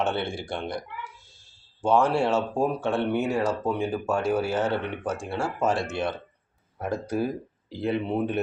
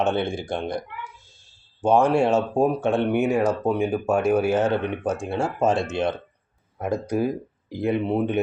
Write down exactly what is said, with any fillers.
பாடல் எழுதியிருக்காங்க. வானை அளப்போம் கடல் மீனை அளப்போம் என்று பாடியவர் யார் அப்படின்னு பார்த்தீங்கன்னா பாரதியார். அடுத்து இயல் மூன்றில்